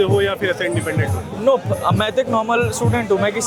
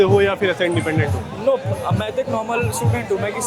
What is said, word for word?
हो या फिर ऐसे इंडिपेंडेंट हो? नो, मैं तो एक नॉर्मल स्टूडेंट हूँ, मैं